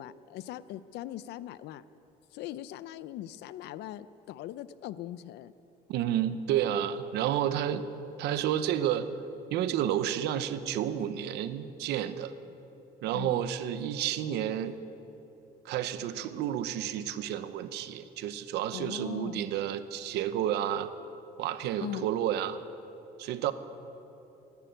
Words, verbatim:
万，呃三呃将近三百万，所以就相当于你三百万搞了个这个工程。嗯，对啊，然后他他说这个，因为这个楼实际上是九五年建的，然后是一七年开始就出陆陆续续出现了问题，就是主要是就是屋顶的结构呀、瓦片有脱落呀，所以到